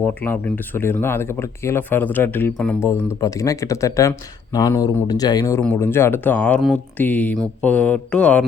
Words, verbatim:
ஓட்டலாம் அப்படின்ட்டு சொல்லியிருந்தோம். அதுக்கப்புறம் கீழே ஃபர்தராக ட்ரில் பண்ணும்போது வந்து பார்த்திங்கன்னா கிட்டத்தட்ட நானூறு முடிஞ்சு ஐநூறு முடிஞ்சு அடுத்து அறுநூற்றி முப்பது டு அறுநூறு